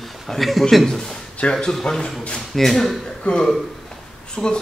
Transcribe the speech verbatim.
보시면서 제가 저도 봐주시고 예. 그 수건